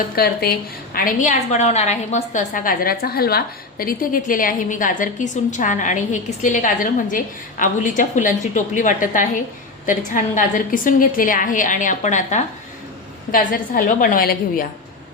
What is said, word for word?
करते आणि मी आज बनवणार आहे मस्त असा गाजराचा हलवा। तर इथे घेतलेले आहे मी गाजर किसून छान, आणि हे किसलेले गाजर म्हणजे आबुलीच्या फुलांची टोपली वाटत आहे। तर छान गाजर किसून घेतलेले आहे आणि आपण आता गाजराचा हलवा बनवायला घेऊया।